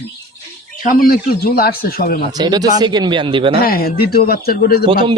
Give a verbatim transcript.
সামান্য একটু ঝোল আসছে সবে মাছ। এটা তো সেকেন্ড বিয়ান দিবে না? হ্যাঁ হ্যাঁ, দ্বিতীয় বাচ্চার করে প্রথম